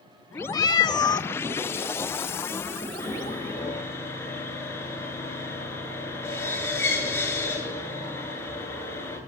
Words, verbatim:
(no speech)